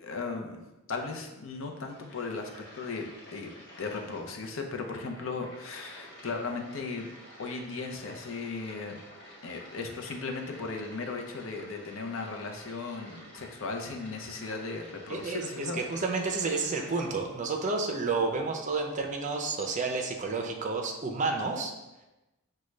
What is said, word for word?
Am, tal vez no tanto por el aspecto de de de reproducirse, pero, por ejemplo, claramente hoy en día se hace, eh, esto simplemente por el mero hecho de de tener una relación sexual sin necesidad de E es reproducirse, es que ¿no? justamente ese es el ese es el punto. Nosotros lo vemos todo en términos sociales, psicológicos, humanos,